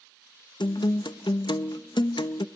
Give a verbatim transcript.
(no speech)